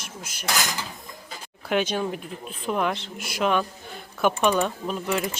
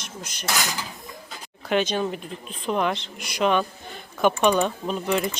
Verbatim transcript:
Bu şekilde. Karaca'nın bir düdüklüsü var. Şu an kapalı. Bunu böyle